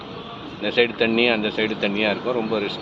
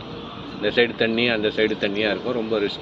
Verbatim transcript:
இந்த சைடு தண்ணி அந்த சைடு தண்ணியாக இருக்கும். ரொம்ப ரிஸ்க்